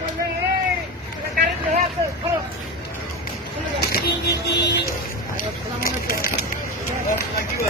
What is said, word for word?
(no speech)